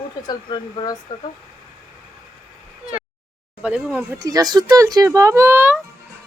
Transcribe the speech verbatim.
उठो चल ब्रश कर। देखो मैं भतीजा सुतल छे बाबा।